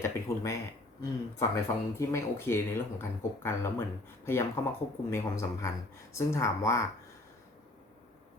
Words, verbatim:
แต่เป็นคุณแม่ฝั่งใดฝั่งที่ไม่โอเคในเรื่องของการคบกันแล้วเหมือนพยายามเข้ามาควบคุมในความสัมพันธ์ซึ่งถามว่า